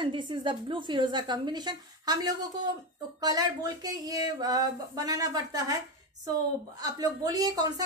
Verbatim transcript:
This is the blue Firoza combination. हम लोगों को कलर बोल के ये बनाना पड़ता है, सो so, आप लोग बोलिए कौन सा